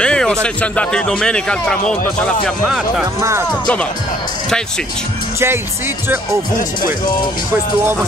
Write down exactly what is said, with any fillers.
Eh, o se ci andate di domenica al tramonto c'è la fiammata. Fiammata. Insomma, c'è il Sitch. C'è il Sitch ovunque, in questo uomo